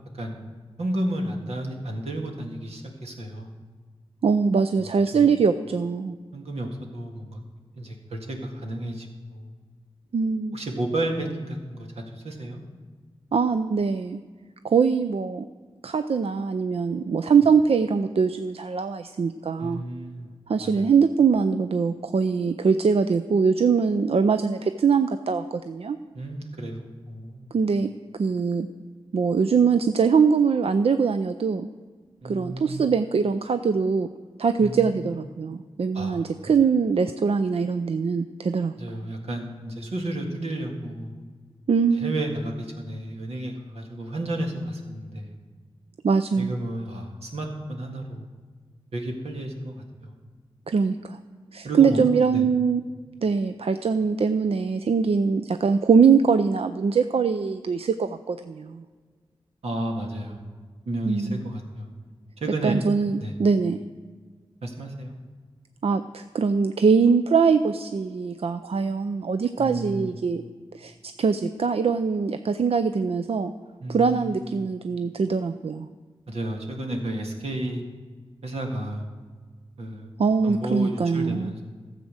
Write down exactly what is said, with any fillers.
약간 현금을 안 다니 안 들고 다니기 시작했어요. 어 맞아요. 뭐 잘 쓸 일이 좀 없죠. 현금이 없어도 뭔가 이제 결제가 가능해지고 음. 혹시 모바일 뱅킹 같은 거 자주 쓰세요? 아 네. 거의 뭐 카드나 아니면 뭐 삼성페이 이런 것도 요즘은 잘 나와 있으니까 음 사실은 맞아요. 핸드폰만으로도 거의 결제가 되고 요즘은 얼마 전에 베트남 갔다 왔거든요. 음 그래요? 어. 근데 그 뭐 요즘은 진짜 현금을 안 들고 다녀도 그런 음. 토스뱅크 이런 카드로 다 결제가 음. 되더라고요. 웬만한 이제 아 맞아요. 큰 레스토랑이나 이런 데는 되더라고요. 맞아요. 약간 인제 수수료 줄이려고 해외에 음. 나가기 전에 은행에 가 가지고 환전해서 갔었는데 맞아요. 지금은 아 스마트폰 하나로 되게 편리해진 것 같아요. 그러니까요. 그리고 근데 좀 뭐 네. 이런 네 발전 때문에 생긴 약간 고민거리나 문제거리도 있을 것 같거든요. 아 맞아요. 분명히 있을 것 음. 같아요. 약간 최근에 저는 네. 네네. 말씀하세요. 아 그런 개인 프라이버시가 과연 어디까지 음. 이게 지켜질까 이런 약간 생각이 들면서 불안한 음. 느낌은 좀 들더라고요. 맞아요. 최근에 그 에스케이 회사가 그 어 정보 그러니깐요. 유출되면서